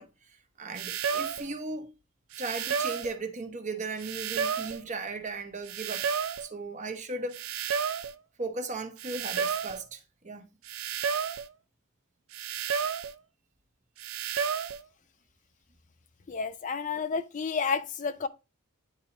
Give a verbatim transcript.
And if you try to change everything together and you will feel tired and uh, give up. So I should focus on few habits first. Yeah. Yes, and another key acts